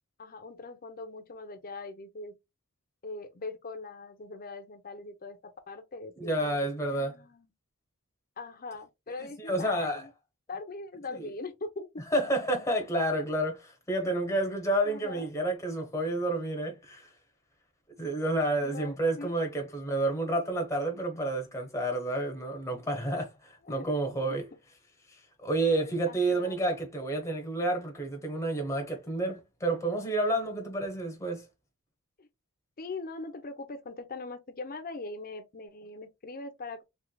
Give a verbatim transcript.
ajá, un trasfondo mucho más allá y dices, eh, ves con las enfermedades mentales y toda esta parte, sí es Ya, como, es verdad. ah, ajá, pero Sí, dices, o ay, sea, dormir es sí. dormir. Claro, claro. Fíjate, nunca he escuchado a alguien que me Ajá, dijera que su hobby es dormir, ¿eh? Sí, o sea, ajá, siempre es como sí. de que pues me duermo un rato en la tarde, pero para descansar, ¿sabes? No, no para, no como hobby. Oye, fíjate, Ajá. Doménica, que te voy a tener que hablar porque ahorita tengo una llamada que atender, pero podemos seguir hablando, ¿qué te parece después? Sí, no, no te preocupes, contesta nomás tu llamada y ahí me, me, me escribes para